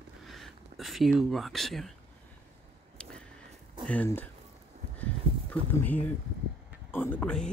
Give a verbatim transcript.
a few rocks here and put them here on the grave.